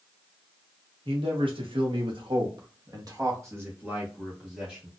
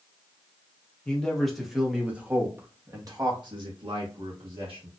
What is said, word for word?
He endeavors to fill me with hope, and talks as if life were a possession.